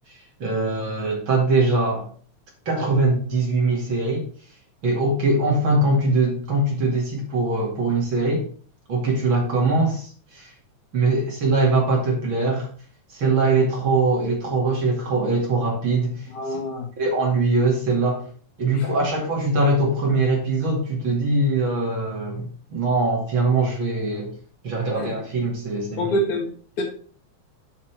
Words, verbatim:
Euh, tu as déjà quatre-vingt-dix-huit mille séries. Et ok, enfin, quand tu, de- quand tu te décides pour, euh, pour une série, ok, tu la commences, mais celle-là, elle va pas te plaire. Celle-là, elle est trop, elle est trop rush, elle est trop, elle est trop rapide. C'est- Ah, Elle est ennuyeuse, celle-là. Et du coup, à chaque fois que tu t'arrêtes au premier épisode, tu te dis, euh, non, finalement, je vais, je vais regarder un film, c'est, c'est en mieux. fait, t'aimes